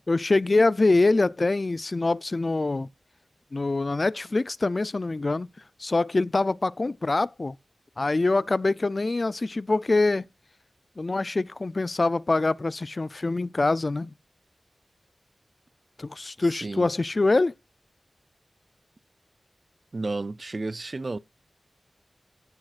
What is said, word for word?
Eu cheguei a ver ele até em sinopse no, no, na Netflix também, se eu não me engano. Só que ele tava pra comprar, pô. Aí eu acabei que eu nem assisti porque eu não achei que compensava pagar pra assistir um filme em casa, né? Tu, tu, tu Sim. assistiu ele? Não, não cheguei a assistir, não.